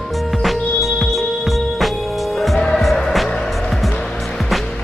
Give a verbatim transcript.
(no speech)